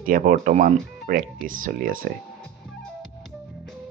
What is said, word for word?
এতিয়া বৰ্তমান প্ৰেক্টিচ চলি আছে।